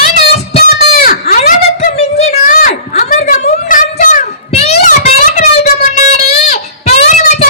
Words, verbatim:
அளவுக்கு மிஞ்சினால் அமிர்தமும் நஞ்சம். பிள்ளை பிறக்கிறதுக்கு முன்னாடி பேர் வச்ச